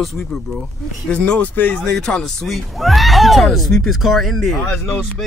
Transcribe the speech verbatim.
Sweeper, bro. There's no space, nigga trying to sweep. Oh. He trying to sweep his car in there. Oh, there's no space.